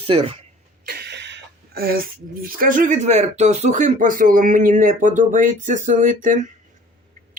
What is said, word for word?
Сир. Скажу відверто, сухим посолом мені не подобається солити.